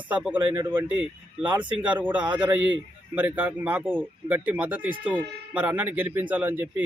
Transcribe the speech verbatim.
వ్యవస్థాపకులైనటువంటి లాల్ సింగ్ గారు కూడా హాజరయ్యి మరి మాకు గట్టి మద్దతు ఇస్తూ మరి అన్నని గెలిపించాలని చెప్పి